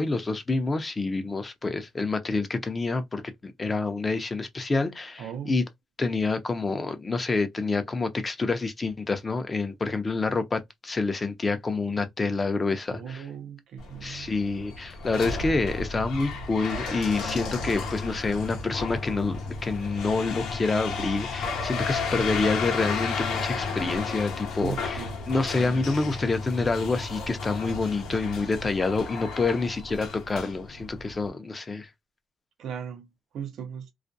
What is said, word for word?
y los dos vimos y vimos pues el material que tenía porque era una edición especial Oh, y tenía como, no sé, tenía como texturas distintas, ¿no? En, por ejemplo, en la ropa se le sentía como una tela gruesa. oh, qué genial. Sí, la verdad es que estaba muy cool y siento que, pues no sé, una persona que no, que no lo quiera abrir, siento que se perdería de realmente mucha experiencia, tipo, no sé, a mí no me gustaría tener algo así que está muy bonito y muy detallado y no poder ni siquiera tocarlo, siento que eso, no sé. Claro, justo, justo.